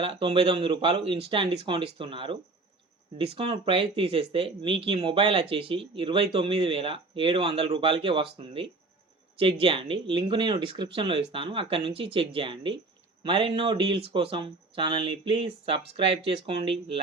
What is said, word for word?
తొంభై తొమ్మిది రూపాయలు ఇన్స్టాంట్ డిస్కౌంట్ ఇస్తున్నారు. డిస్కౌంట్ ప్రైస్ తీసేస్తే మీకు ఈ మొబైల్ వచ్చేసి ఇరవై తొమ్మిది వేల ఏడు వందల రూపాయలకే వస్తుంది. చెక్ చేయండి, లింక్ నేను డిస్క్రిప్షన్లో ఇస్తాను, అక్కడ నుంచి చెక్ చేయండి. మరెన్నో డీల్స్ కోసం ఛానల్ని ప్లీజ్ సబ్స్క్రైబ్ చేసుకోండి.